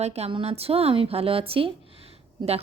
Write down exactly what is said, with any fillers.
সবাই কেমন আছো? আমি ভালো আছি। দেখো